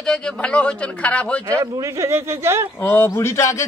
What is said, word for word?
ভালো হয়েছেন খারাপ হয়েছে বুড়ি ঠেলেছে যে ও বুড়িটা আগে